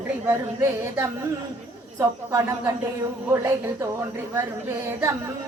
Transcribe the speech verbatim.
வரும் வேதம் சொப்பனம் கண்டு உலகில் தோன்றி வரும் வேதம்